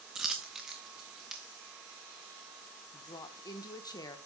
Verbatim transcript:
Drop into a chair.